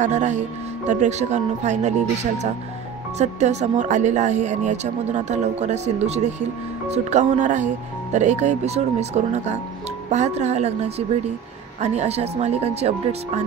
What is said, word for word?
जाणार आहे. तर प्रेक्षकांनो फायनली विशालचा सत्य समोर आलेला आहे आणि याच्यामधून आता लवकरच सिंधूची देखील सुटका होणार आहे. तर एकही एपिसोड मिस करू नका. पाहत रहा लग्नाची बेडी आणि अशाच मालिकांची अपडेट्स पाहण्यासाठी.